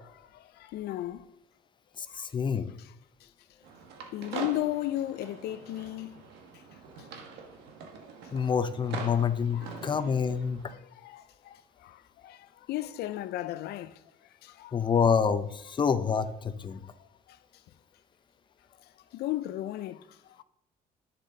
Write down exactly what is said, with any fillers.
No. Same. Even though you irritate me, Emotional moment incoming. you're still my brother, right? Wow, so heart touching. Don't ruin it.